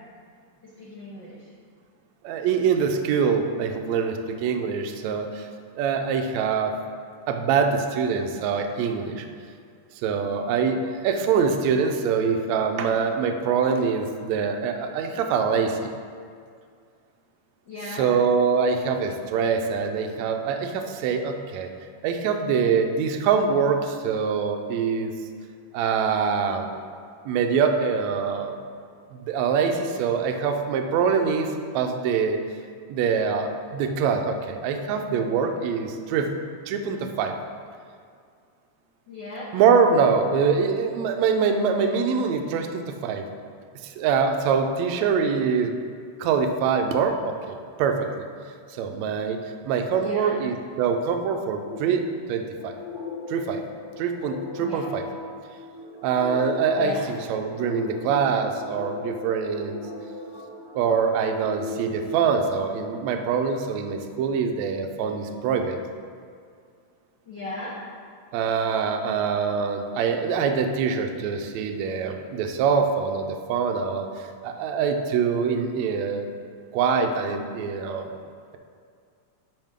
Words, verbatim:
Uh, in, in the school, I have learned to speak English, so uh, I have a bad student, so English. So I excellent student. So if uh, my my problem is the I I have a lazy, so I have a stress and I have I I have say okay I have the this homework so is uh mediocre uh, a lazy so I have my problem is pass the the uh, the class okay I have the work is three three point five more no uh, my, my, my, my my minimum is three point five uh, so teacher is qualified more okay perfectly so my my homework is the homework for three twenty-five three five three point three point five uh, I, I think so during the class or different or I don't see the phone so in my problem so in my school is the phone is private uh, uh, I, I the teacher to see the the cell phone or the phone or I, I I to in uh, quiet and you know